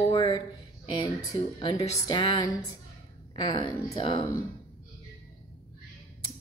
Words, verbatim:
forward and to understand and um,